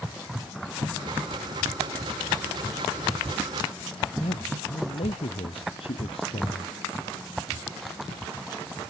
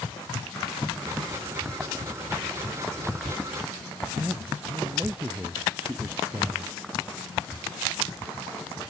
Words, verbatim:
Most of it is